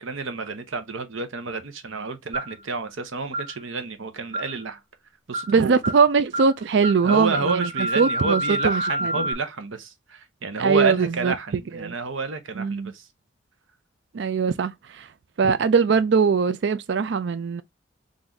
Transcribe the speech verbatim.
فاكراني لما غنيت لعبد الوهاب دلوقتي؟ انا ما غنيتش، انا قلت اللحن بتاعه اساسا، هو ما كانش بيغني، هو كان قال اللحن بصوته هو. بالظبط، هو مش صوته حلو، هو هو هو يعني مش بيغني، كصوت هو هو صوته مش بيلحن، هو حلو. بيلحن بس. يعني هو ايوه قالها بالظبط كلحن، كده. يعني هو قالها كلحن مم. بس. ايوه صح. فأدل برضو سيا بصراحة من